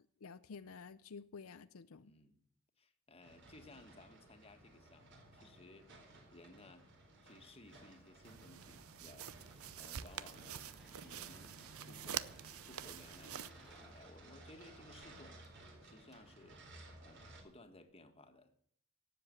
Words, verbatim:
聊天啊、聚会啊这种。嗯，呃，就像咱们参加这个项目，其实人呢去试一试一些新东西，要呃，往往呢不不可原来。呃，我我觉得这个世界实际上是呃不断在变化的。